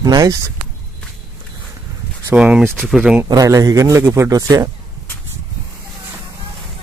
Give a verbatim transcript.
nice स' आं मिस्ट्रिफोरजों रायलायहैगोन लोगोफोर दसे